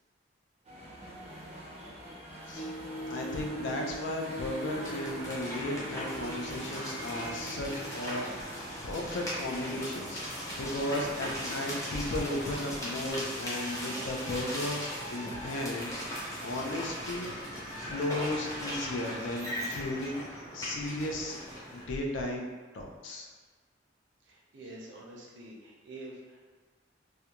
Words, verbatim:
I think that's why Burger King, the late night conversations are such a perfect combinations because at night people open up more and with the burger inherent honesty flows easier than during serious daytime talks.